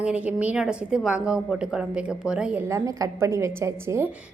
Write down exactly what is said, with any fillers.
இன்றைக்கி மீனோட சேர்த்து மாங்காவும் போட்டு குழம்பு வைக்க போகிறோம். எல்லாமே கட் பண்ணி வச்சாச்சு.